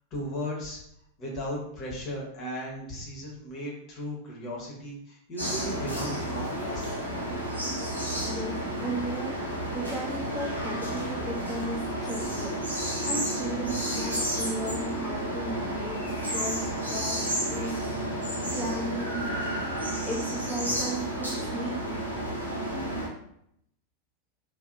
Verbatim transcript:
towards without pressure, and decisions made through curiosity usually belong to confidence. Yes, and here mechanical competition becomes stressful, and students must learn how to manage stress, priorities, planning, exercise, and sleep.